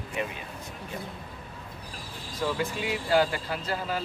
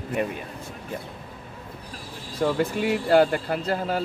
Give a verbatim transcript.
area. Yeah. So basically, uh, the Khanjahanal